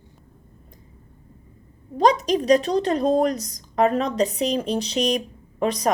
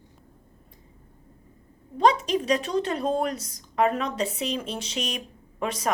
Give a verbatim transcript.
What if the total holes are not the same in shape or size?